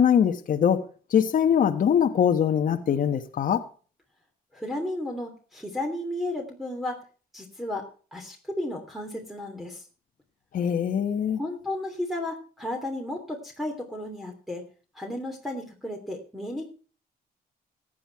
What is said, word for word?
ないんですけど、実際にはどんな構造になっているんですか？フラミンゴの膝に見える部分は実は足首の関節なんです。へえ、本当の膝は体にもっと近いところにあって、羽の下に隠れて見えに